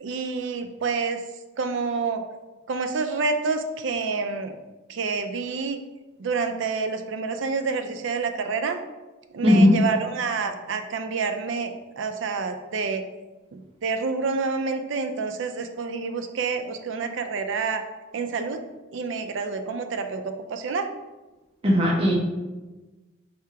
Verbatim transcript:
Y pues como, como esos retos que, que vi durante los primeros años de ejercicio de la carrera, me Ujú. llevaron a, a cambiarme, o sea, de, de rubro nuevamente. Entonces escogí, busqué, busqué una carrera en salud y me gradué como terapeuta ocupacional. Ajá, y